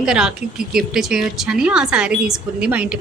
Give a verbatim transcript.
ఇంకా రాఖీకి గిఫ్ట్ చేయొచ్చని ఆ శారీ తీసుకుంది మా ఇంటి